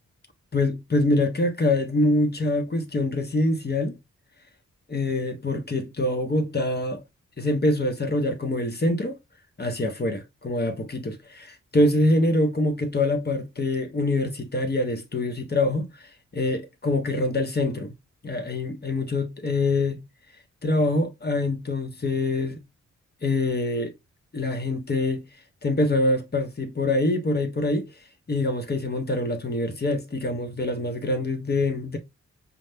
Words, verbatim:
Pues, pues mira que acá es mucha cuestión residencial, eh, porque toda Bogotá se empezó a desarrollar como del centro hacia afuera, como de a poquitos. Entonces se generó como que toda la parte universitaria de estudios y trabajo, eh, como que ronda el centro. Ah, Hay, hay mucho eh, trabajo, ah, entonces eh, la gente se empezó a esparcir por ahí, por ahí, por ahí, y digamos que ahí se montaron las universidades, digamos, de las más grandes